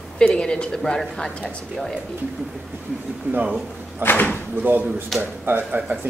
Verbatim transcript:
fitting it into the broader context of the O A I P? No, I mean, with all due respect, I, I, I think